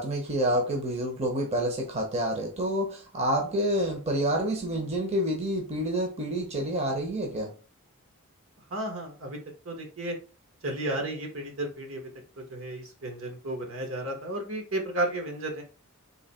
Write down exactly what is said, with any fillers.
में कि आपके बुजुर्ग लोग भी पहले से खाते आ रहे हैं, तो आपके परिवार में इस व्यंजन की विधि पीढ़ी दर पीढ़ी चली आ रही है क्या? हाँ, हाँ, अभी तक तो देखिए चली आ रही है पीढ़ी दर पीढ़ी अभी तक तो जो है इस व्यंजन को बनाया जा रहा था और भी कई प्रकार के व्यंजन हैं।